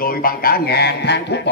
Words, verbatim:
rồi bằng cả ngàn thang thuốc